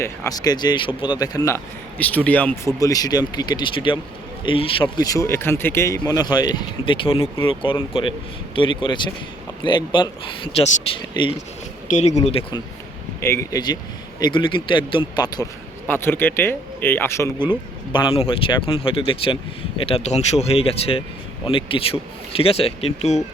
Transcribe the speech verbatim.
আজকে যে সভ্যতা দেখেন না, stadium, football stadium, cricket stadium, এই সব কিছু এখান থেকেই মনে হয় দেখে অনুকরণ করে তৈরি করেছে। আপনি একবার জাস্ট এই তৈরিগুলো দেখুন, এই এই যে এগুলো কিন্তু একদম পাথর পাথর কেটে এই আসনগুলো বানানো হয়েছে। এখন হয়তো দেখছেন এটা ধ্বংস হয়ে গেছে অনেক কিছু, ঠিক আছে, কিন্তু